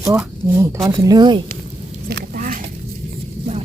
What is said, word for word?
โอ้นี่ถอนขึ้นเลยเสกตา